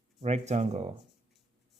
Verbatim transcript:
rectangle.